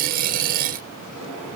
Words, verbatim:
(no speech)